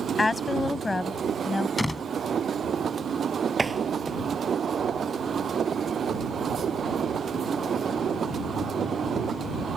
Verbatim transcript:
As for the little grub, no.